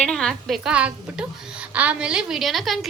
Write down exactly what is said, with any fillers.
ಹಾಕಬೇಕು. ಹಾಕ್ಬಿಟ್ಟು ಆಮೇಲೆ ವಿಡಿಯೋನ ಕಂಕ್ಲೂಡ್